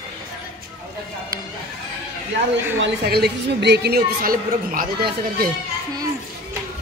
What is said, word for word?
यार एक वाली साइकिल देखी जिसमें ब्रेक ही नहीं होती, साले पूरा घुमा देते ऐसे करके।